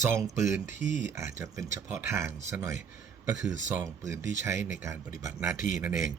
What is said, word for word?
ซองปืนที่อาจจะเป็นเฉพาะทางซะหน่อยก็คือซองปืนที่ใช้ในการปฏิบัติหน้าที่นั่นเอง